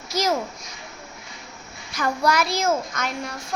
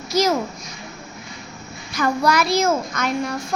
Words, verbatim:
Thank you. How are you? I'm fine.